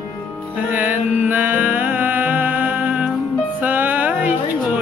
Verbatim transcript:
แผ่นน้ำสายชน